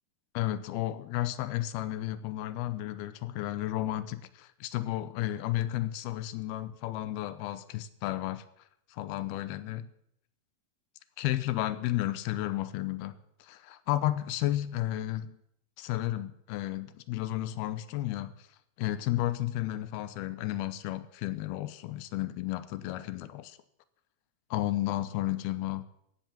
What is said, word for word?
Evet, o gerçekten efsanevi yapımlardan biridir. Çok eğlenceli, romantik. İşte bu e, Amerikan İç Savaşı'ndan falan da bazı kesitler var falan böyle. Ne keyifli, ben bilmiyorum, seviyorum o filmi de. Ha bak şey, e, severim. E, biraz önce sormuştun ya. E, Tim Burton filmlerini falan severim. Animasyon filmleri olsun. İşte ne bileyim yaptığı diğer filmler olsun. Ondan sonracığıma.